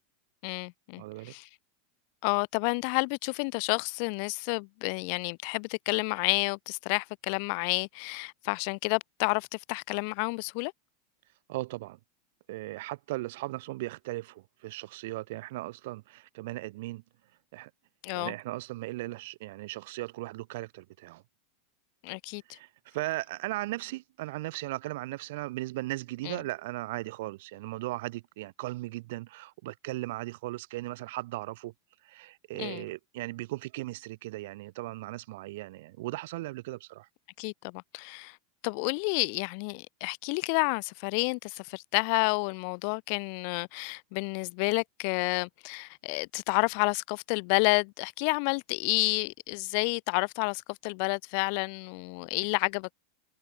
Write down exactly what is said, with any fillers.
إمم، إمم. واخدة بالِك؟ آه، طب أنت هل بتشوف أنت شخص الناس ب يعني بتحب تتكلم معاه وبتستريح في الكلام معاه، فعشان كده بتعرف تفتح كلام معاهم بسهولة؟ آه طبعًا، آآ حتى الأصحاب نفسهم بيختلفوا في الشخصيات، يعني إحنا أصلًا كبني آدمين إح يعني آه، إحنا أصلًا ما إلا إلا ش يعني شخصيات كل واحد له الcharacter بتاعه. أكيد. فأنا عن نفسي أنا عن نفسي أنا لو هاتكلم عن نفسي أنا بالنسبة لناس جديدة، إمم، لأ أنا عادي خالص، يعني الموضوع هادي يعني calm جدًا، وباتكلم عادي خالص كإني مثلًا حد أعرفه، إمم، آآ يعني بيكون في chemistry كده يعني طبعًا مع ناس معيّنة يعني، وده حصل لي قبل كده بصراحة. أكيد طبعًا. طب قُل لي يعني احكِ لي كده عن سفرية أنت سافرتها والموضوع كان بالنسبة لك آآ تتعرّف على ثقافة البلد، احكِ لي عملت إيه، إزاي اتعرّفت على ثقافة البلد فعلًا وإيه اللي عجبك؟